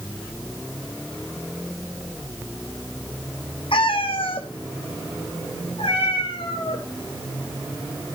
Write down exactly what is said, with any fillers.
(no speech)